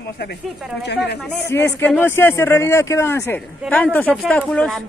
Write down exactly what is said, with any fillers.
Vamos a ver. Sí, pero de todas maneras, si es que no se hace realidad, ¿qué van a hacer? Tantos obstáculos.